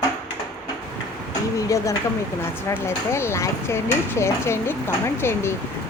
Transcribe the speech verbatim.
ఈ వీడియో కనుక మీకు నచ్చినట్లయితే లైక్ చేయండి, షేర్ చేయండి, కామెంట్ చేయండి.